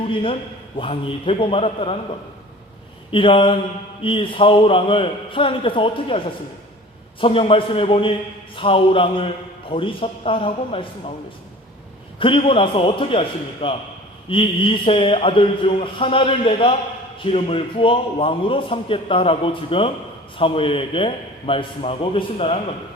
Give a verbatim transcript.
우리는 왕이 되고 말았다라는 겁니다. 이러한 이 사울 왕을 하나님께서 어떻게 하셨습니까? 성경 말씀에 보니 사울 왕을 버리셨다라고 말씀하고 있습니다. 그리고 나서 어떻게 하십니까? 이 이새의 아들 중 하나를 내가 기름을 부어 왕으로 삼겠다라고 지금 사무엘에게 말씀하고 계신다는 겁니다.